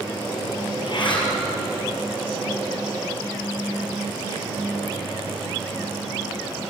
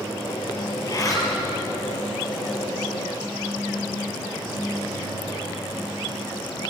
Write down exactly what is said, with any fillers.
(no speech)